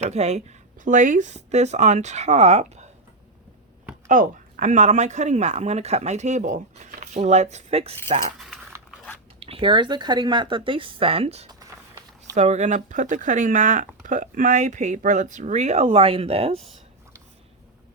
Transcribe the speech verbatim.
okay? Place this on top. Oh, I'm not on my cutting mat. I'm going to cut my table. Let's fix that. Here is the cutting mat that they sent. So we're going to put the cutting mat, put my paper. Let's realign this.